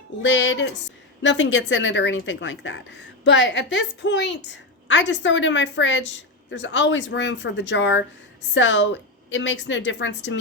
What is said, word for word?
lid. Nothing gets in it or anything like that. But at this point, I just throw it in my fridge. There's always room for the jar, so it makes no difference to me.